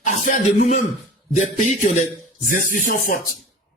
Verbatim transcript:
à faire de nous-mêmes des pays qui ont des institutions fortes.